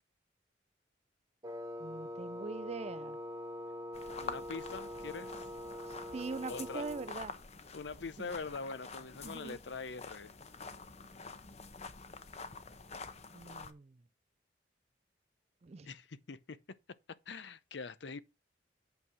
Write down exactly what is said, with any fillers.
No tengo idea. ¿Una pista? ¿Quieres? Sí, una ¿Otra? pista de verdad. Una pista de verdad, bueno, comienza con la letra R. Mm. Quedaste ahí